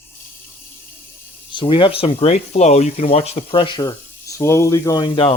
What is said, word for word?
So we have some great flow. You can watch the pressure slowly going down.